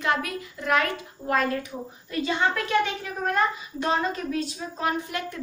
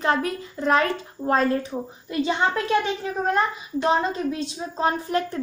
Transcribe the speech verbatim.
का भी right violate हो। तो यहाँ पे क्या देखने को मिला, दोनों के बीच में कॉन्फ्लिक्ट